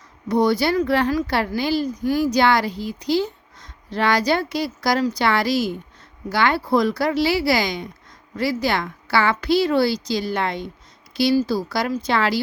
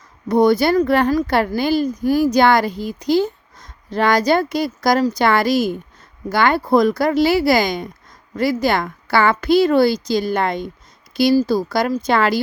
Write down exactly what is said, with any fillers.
भोजन ग्रहण करने ही जा रही थी, राजा के कर्मचारी गाय खोलकर ले गए। वृद्धा काफी रोई चिल्लाई, किंतु कर्मचारियों